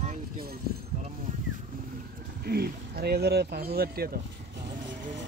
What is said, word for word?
अरे इधर पाँच हजार टिया तो